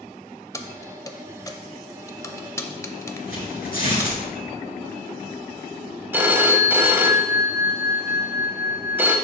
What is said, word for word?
(no speech)